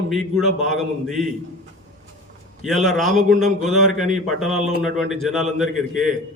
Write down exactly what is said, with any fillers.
మీకు కూడా భాగం ఉంది. ఇలా రామగుండం గోదావరి కని పట్టణాల్లో ఉన్నటువంటి జనాలందరికీ